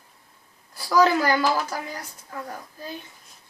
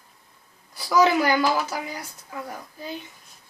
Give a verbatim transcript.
Sorry, moja mama tam jest, ale okej. Okay.